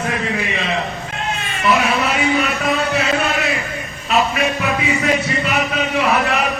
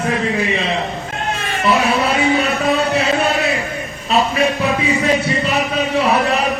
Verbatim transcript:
भी नहीं आया। और हमारी माताओं बहनों ने अपने पति से छिपाकर जो हजार